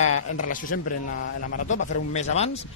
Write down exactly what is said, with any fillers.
En relació sempre en la, en la marató, va fer un mes abans,